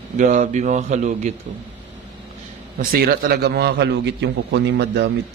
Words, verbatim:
Gabi mga kalugit, oh. Nasira talaga mga kalugit yung kuko ni Madam.